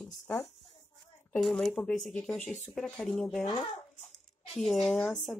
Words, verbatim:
tá? Da minha mãe, comprei esse aqui que eu achei super a carinha dela, que é essa